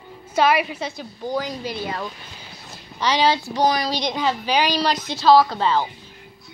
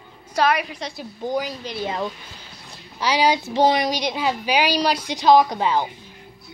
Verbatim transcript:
Sorry for such a boring video. I know it's boring. We didn't have very much to talk about.